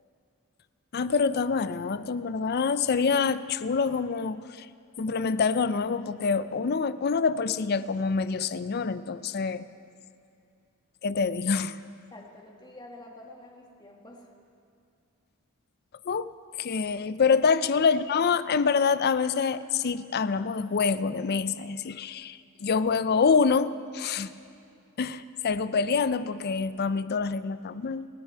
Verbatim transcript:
Ah, pero está barato, en verdad. Sería chulo como implementar algo nuevo, porque uno, uno de por sí ya como medio señor, entonces, ¿qué te digo? Exacto, yo estoy adelantándome a mis tiempos. Ok, pero está chulo. Yo, en verdad, a veces, si hablamos de juegos de mesa y así, yo juego uno, salgo peleando porque para mí todas las reglas están mal.